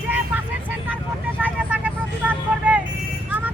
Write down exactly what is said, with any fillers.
যে বাসের সেন্টার করতে চাইলে তাকে প্রতিবাদ করবে।